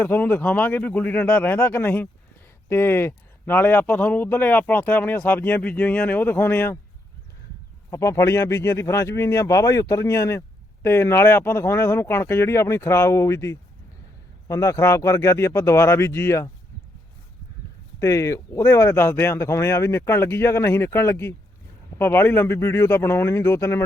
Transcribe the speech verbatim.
ਤੁਹਾਨੂੰ ਦਿਖਾਵਾਂਗੇ ਵੀ ਗੁੱਲੀ ਡੰਡਾ ਰਹਿੰਦਾ ਕਿ ਨਹੀਂ, ਤੇ ਨਾਲੇ ਆਪਾਂ ਤੁਹਾਨੂੰ ਉੱਧਰਲੇ ਆਪਾਂ ਉੱਥੇ ਆਪਣੀਆਂ ਸਬਜ਼ੀਆਂ ਬੀਜੀਆਂ ਹੋਈਆਂ ਨੇ ਉਹ ਦਿਖਾਉਂਦੇ ਹਾਂ। ਆਪਾਂ ਫਲੀਆਂ ਬੀਜੀਆਂ ਤੀ ਫਰਾਂ 'ਚ ਵੀ ਹੁੰਦੀਆਂ ਵਾਹਵਾ ਹੀ ਉਤਰਦੀਆਂ ਨੇ, ਤੇ ਨਾਲੇ ਆਪਾਂ ਦਿਖਾਉਂਦੇ ਤੁਹਾਨੂੰ ਕਣਕ ਜਿਹੜੀ ਆਪਣੀ ਖਰਾਬ ਹੋ ਗਈ ਤੀ, ਬੰਦਾ ਖਰਾਬ ਕਰ ਗਿਆ ਤੀ, ਆਪਾਂ ਦੁਬਾਰਾ ਬੀਜੀ ਆ, ਤੇ ਉਹਦੇ ਬਾਰੇ ਦੱਸਦੇ ਹਾਂ, ਦਿਖਾਉਂਦੇ ਹਾਂ ਵੀ ਨਿਕਲਣ ਲੱਗੀ ਆ ਕਿ ਨਹੀਂ ਨਿਕਲਣ ਲੱਗੀ। ਆਪਾਂ ਬਾਹਲੀ ਲੰਬੀ ਵੀਡੀਓ ਤਾਂ ਬਣਾਉਣੀ ਨਹੀਂ, ਦੋ ਤਿੰਨ ਮਿੰਟ